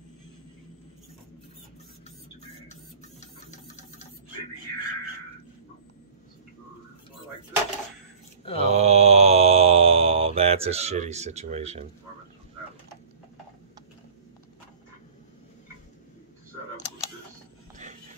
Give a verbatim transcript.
Oh, that's a shitty situation.